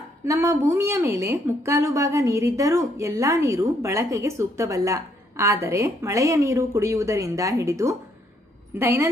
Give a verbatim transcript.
ನಮ್ಮ ಭೂಮಿಯ ಮೇಲೆ ಮುಕ್ಕಾಲು ಭಾಗ ನೀರಿದ್ದರೂ ಎಲ್ಲ ನೀರು ಬಳಕೆಗೆ ಸೂಕ್ತವಲ್ಲ. ಆದರೆ ಮಳೆಯ ನೀರು ಕುಡಿಯುವುದರಿಂದ ಹಿಡಿದು ದೈನಂದಿನ